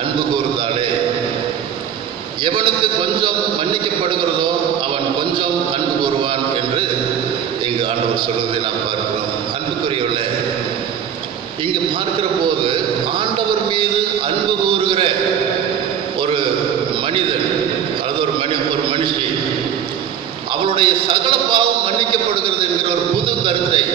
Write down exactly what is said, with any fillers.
அன்பு கூர்ந்தாலே. எவனுக்கு கொஞ்சம் மன்னிக்கப்படுகிறதோ அவன் கொஞ்சம் அன்பு கூறுவான் என்று இங்கு ஆண்டவர் சொல்வதை நாம் பார்க்கிறோம். அன்புக்குரியவர்களே, இங்கு பார்க்கிற போது ஆண்டவர் மீது அன்பு கூறுகிற ஒரு மனிதன் அல்லது ஒரு மனி ஒரு மனுஷி அவளுடைய சகல பாவம் மன்னிக்கப்படுகிறது என்கிற ஒரு புது கருத்தை